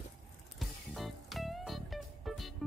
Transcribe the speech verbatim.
(no speech)